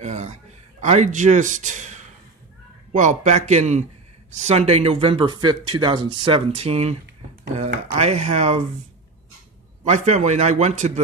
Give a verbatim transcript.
Uh, I just, well, back in Sunday, November fifth, two thousand seventeen, uh, I have, my family and I went to the